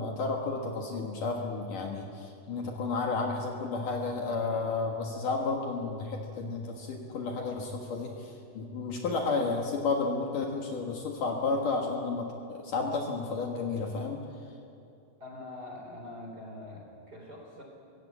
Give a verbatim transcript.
تعرف كل التفاصيل، مش عارف يعني إن أنت تكون عارف عامل حساب كل حاجة. آه بس ساعات برضه من حتة إن أنت تسيب كل حاجة للصدفة دي، مش كل حاجة يعني، تسيب بعض الأمور كده تمشي بالصدفة على البركة، عشان لما ت- ساعات بتحصل مفاجآت جميلة، فاهم؟ انا انا ك- كشخص